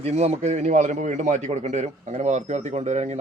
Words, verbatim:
ഇതിൽ നിന്ന് നമുക്ക് ഇനി വളരുമ്പോൾ വീണ്ടും മാറ്റി കൊടുക്കേണ്ടി വരും. അങ്ങനെ വളർത്തി വളർത്തി കൊണ്ടുവരാണെങ്കിൽ